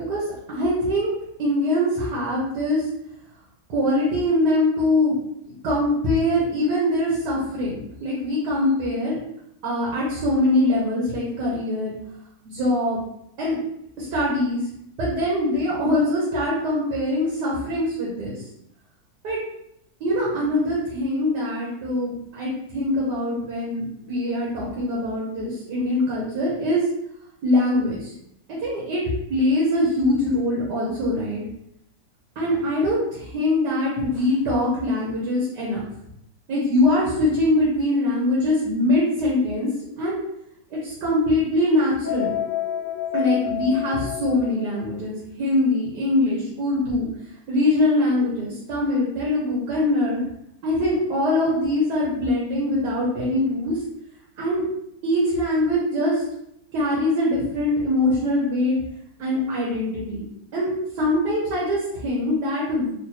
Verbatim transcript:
Because I think Indians have this quality in them to compare even their suffering. Like we compare uh, at so many levels, like career, job, and studies. But then they also start comparing sufferings with this. But you know, another thing that uh, I think about when we are talking about this Indian culture is language. I think it plays a huge role also, right? And I don't think that we talk languages enough. Like you are switching between languages mid sentence and it's completely natural. Like we have so many languages: Hindi, English, Urdu, regional languages, Tamil, Telugu, Kannada. I think all of these are blending without any rules, and each language just carries a different emotional weight and identity. And sometimes I just think that